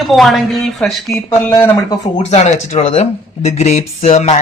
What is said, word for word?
പോവാണെങ്കിൽ ഫ്രഷ് കീപ്പറിൽ നമ്മളിപ്പോ ഫ്രൂട്ട്സ് ആണ് വെച്ചിട്ടുള്ളത്. ഇത് ഗ്രേപ്സ്,